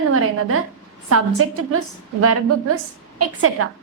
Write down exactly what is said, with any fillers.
എന്ന് പറയുന്നത് subject plus verb plus etcetera.